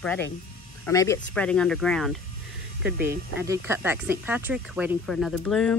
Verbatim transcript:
spreading. Or maybe it's spreading underground. Could be. I did cut back Saint Patrick, waiting for another bloom.